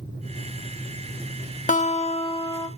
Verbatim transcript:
(no speech)